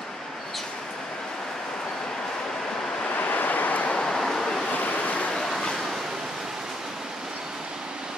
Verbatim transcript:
(no speech)